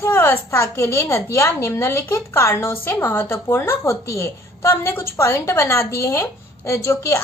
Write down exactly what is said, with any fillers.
अर्थव्यवस्था के लिए नदियां निम्नलिखित कारणों से महत्वपूर्ण होती है। तो हमने कुछ पॉइंट बना दिए हैं जो कि